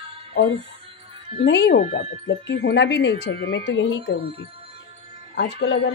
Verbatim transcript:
और नहीं होगा, मतलब कि होना भी नहीं चाहिए, मैं तो यही कहूँगी। आजकल अगर